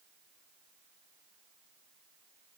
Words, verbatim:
(no speech)